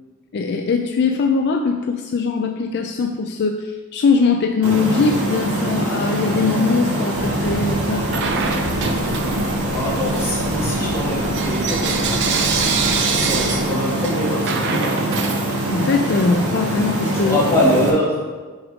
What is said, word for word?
Et, et tu es favorable pour ce genre d'application, pour ce changement technologique, ou bien ça, il y a des moments où ça peut être- Alors, si, si je t'en ai écouté, c'est comme un premier entretien. En fait, euh, pas vraiment. Tu n'auras pas l'heure